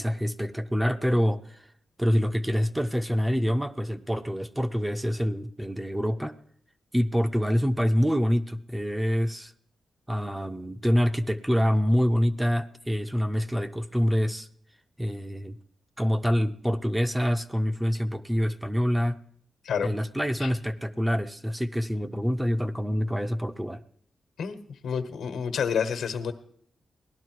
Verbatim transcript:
aprendizaje espectacular, pero, pero si lo que quieres es perfeccionar el idioma, pues el portugués, portugués es el, el de Europa. Y Portugal es un país muy bonito. Es am, de una arquitectura muy bonita, es una mezcla de costumbres eh, como tal portuguesas, con influencia un poquillo española. Eh, Claro. las playas son espectaculares, así que si me preguntas, yo te recomiendo que vayas a Portugal. Mm, mu- muchas gracias, es un buen